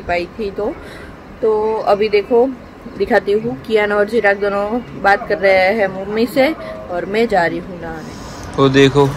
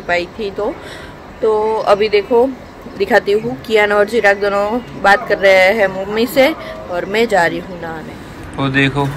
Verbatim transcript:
पाई थी तो तो अभी देखो दिखाती हूँ। कियान और चिराग दोनों बात कर रहे हैं मम्मी से और मैं जा रही हूँ नहाने। वो देखो